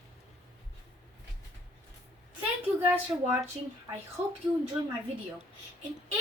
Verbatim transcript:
Thank you guys for watching. I hope you enjoyed my video. And if